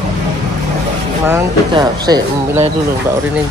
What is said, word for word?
Memang kita saya memilih dulu Mbak Urin ini.